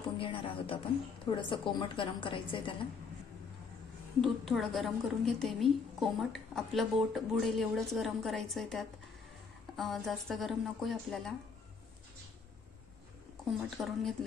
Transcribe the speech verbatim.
टाकून घेणार आहोत आपण. थोडंसं कोमट गरम करायचं आहे त्याला. दूध थोडं गरम करून घेते मी कोमट. आपलं बोट बुडेल एवढंच गरम करायचं आहे, त्यात जास्त गरम नकोय आपल्याला. कोमट करून घेतलं